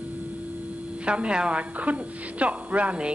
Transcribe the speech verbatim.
Somehow I couldn't stop running.